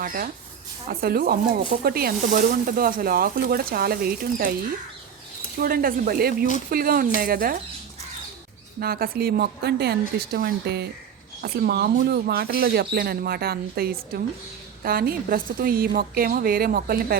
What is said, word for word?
మాట అసలు అమ్మ ఒక్కొక్కటి ఎంత బరువు ఉంటుందో అసలు ఆకులు కూడా చాలా వెయిట్ ఉంటాయి చూడండి అసలు భలే బ్యూటిఫుల్గా ఉన్నాయి కదా నాకు అసలు ఈ మొక్క అంటే ఎంత ఇష్టం అంటే అసలు మామూలు మాటల్లో చెప్పలేను అనమాట అంత ఇష్టం కానీ ప్రస్తుతం ఈ మొక్క ఏమో వేరే మొక్కల్ని